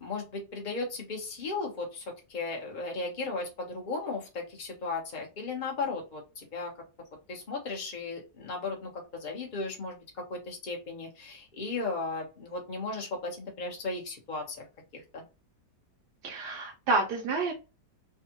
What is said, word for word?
может быть, придает тебе сил вот все-таки реагировать по-другому в таких ситуациях? Или наоборот, вот тебя как-то вот ты смотришь и наоборот, ну как-то завидуешь, может быть, в какой-то степени, и а, вот не можешь воплотить, например, в своих ситуациях каких-то? Да, ты знаешь.